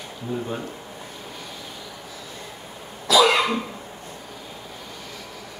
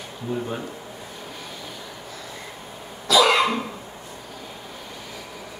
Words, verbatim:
मूल बल